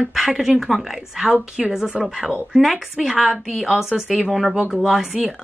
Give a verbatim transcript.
packaging. Come on guys, how cute is this little pebble? Next we have the also Stay Vulnerable Glossy